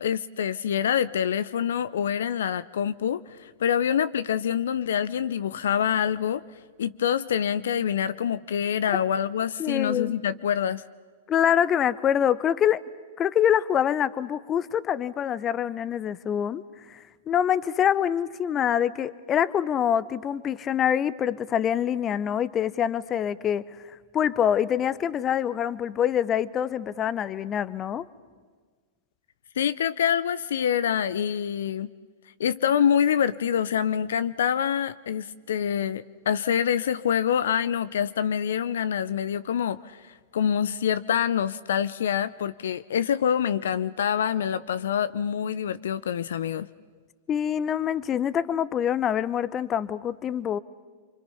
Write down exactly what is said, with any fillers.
este, si era de teléfono o era en la compu, pero había una aplicación donde alguien dibujaba algo y todos tenían que adivinar como qué era o algo así, no sé si Sí, te acuerdas. claro que me acuerdo. Creo que, le- creo que yo la jugaba en la compu justo también cuando hacía reuniones de Zoom. No manches, era buenísima, de que era como tipo un Pictionary, pero te salía en línea, ¿no? Y te decía, no sé, de que pulpo, y tenías que empezar a dibujar un pulpo y desde ahí todos empezaban a adivinar, ¿no? Sí, creo que algo así era y, y estaba muy divertido, o sea, me encantaba este hacer ese juego. Ay, no, que hasta me dieron ganas, me dio como como cierta nostalgia porque ese juego me encantaba y me la pasaba muy divertido con mis amigos. Sí, no manches, neta, ¿cómo pudieron haber muerto en tan poco tiempo?